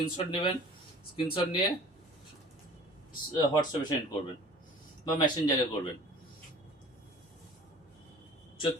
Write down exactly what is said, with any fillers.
Screenshot নেবেন, screenshot নিয়ে হোয়াটসঅ্যাপে সেন্ড করবেন বা মেসেঞ্জারে করবেন।